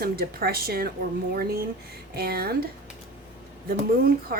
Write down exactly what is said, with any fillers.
some depression or mourning. And the Moon card